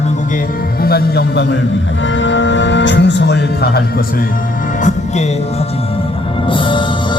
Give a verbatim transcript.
한국의 무궁한 영광을 위하여 충성을 다할 것을 굳게 다짐합니다.